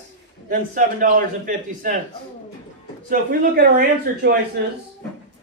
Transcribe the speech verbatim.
than seven dollars and fifty cents. So if we look at our answer choices,